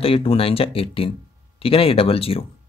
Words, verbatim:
तो ये to nine जा एटीन, ठीक है ना, ये डबल जीरो।